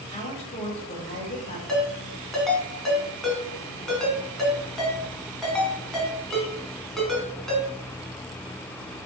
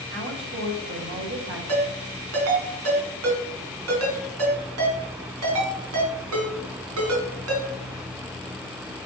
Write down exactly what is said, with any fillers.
aos poucos, vai devagar.